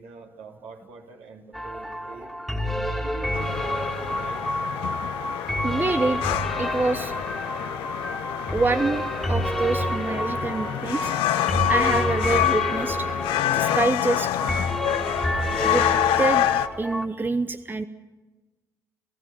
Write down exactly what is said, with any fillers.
uh, the hot water and the cold air. We did. It was one of those magical moments I have ever witnessed. The sky just drifted in greens and